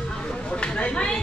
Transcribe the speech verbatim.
ไม่